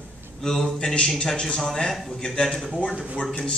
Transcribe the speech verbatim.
Little finishing touches on that. We'll give that to the board. The board can